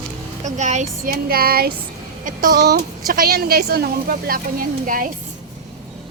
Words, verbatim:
Ito guys, yan guys. Ito, tsaka yan guys, oh, nangumpropla ako niyan guys.